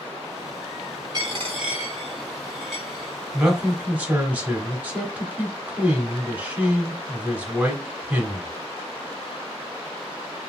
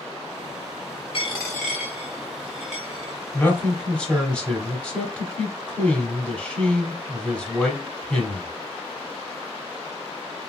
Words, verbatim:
Nothing concerns him except to keep clean the sheen of his white pinion.